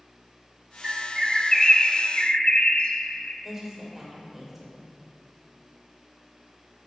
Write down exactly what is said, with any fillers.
Then just sit back and face me.